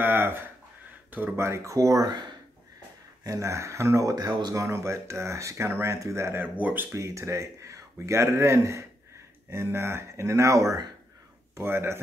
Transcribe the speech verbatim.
Five total body core. And uh, I don't know what the hell was going on, but uh, she kind of ran through that at warp speed today. We got it in in, uh, in an hour, but I think